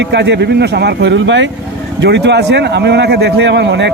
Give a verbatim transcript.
কাজে বিভিন্ন আমার খৈরুল ভাই জড়িত আছেন। আমি ওনাকে দেখলেই আমার মনে